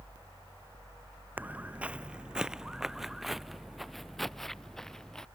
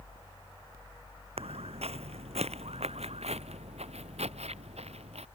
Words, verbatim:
(no speech)